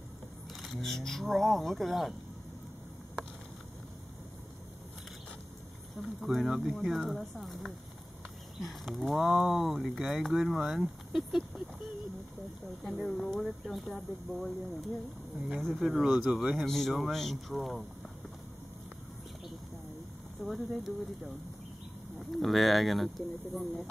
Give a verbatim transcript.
Strong, look at that. Going up the hill. Wow, the guy good, man. And they roll it onto a big bowl, you know. I guess if it rolls over him, he so don't mind. Strong. So what do they do with it though? They're gonna